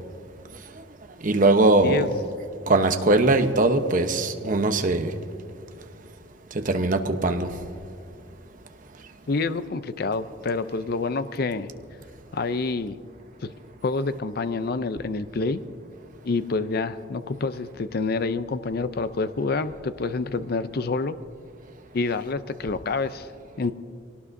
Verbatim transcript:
Y luego con la escuela y todo, pues uno se, se termina ocupando. Y es lo complicado, pero pues lo bueno que hay pues, juegos de campaña, ¿no? En el, en el Play, y pues ya no ocupas este, tener ahí un compañero para poder jugar, te puedes entretener tú solo y darle hasta que lo acabes.